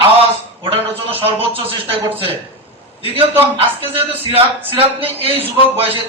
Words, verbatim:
আওয়াজ ওঠানোর জন্য সর্বোচ্চ চেষ্টা করছে। দ্বিতীয়ত আজকে যেহেতু সিরাত সিরাত নেই, এই যুবক বয়সে